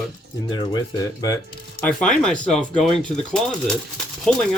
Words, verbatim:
in there with it. But I find myself going to the closet, pulling